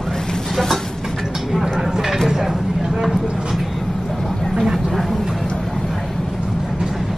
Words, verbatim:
ประหยัดนะ